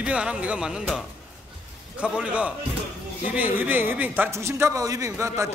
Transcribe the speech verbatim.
위빙 안 하면 네가 맞는다. 카볼리가 위빙 위빙 위빙 다리 중심 잡아. 위빙 다